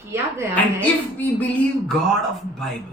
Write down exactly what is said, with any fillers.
किया गया है. And if we believe God of Bible,